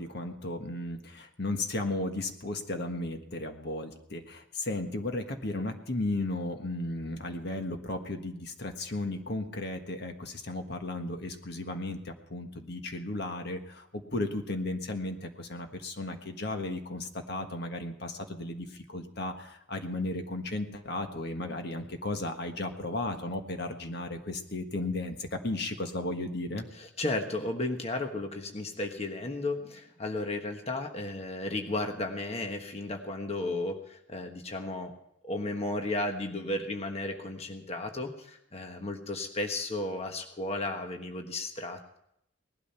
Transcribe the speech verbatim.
di quanto, mhmm, non siamo disposti ad ammettere a volte. Senti, vorrei capire un attimino, mhmm, a livello proprio di distrazioni concrete, ecco, se stiamo parlando esclusivamente appunto di cellulare, oppure tu tendenzialmente, ecco, sei una persona che già avevi constatato magari in passato delle difficoltà a rimanere concentrato e magari anche cosa hai già provato, no, per arginare queste tendenze. Capisci cosa voglio dire? Certo, ho ben chiaro quello che s mi stai chiedendo. Allora in realtà, ehm, riguarda me fin da quando, ehm, diciamo ho memoria di dover rimanere concentrato. Ehm, molto spesso a scuola venivo distratto